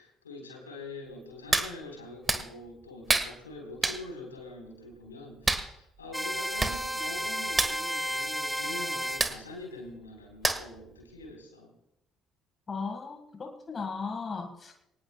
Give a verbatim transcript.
그 작가의 어떤 상상력을 자극하고 또 어떤 작품의 모습을 전달하는 것들을 보면 아 우리가 영화는 굉장히 중요한 자산이 되는구나라는 걸 느끼게 됐어. 아, 그렇구나.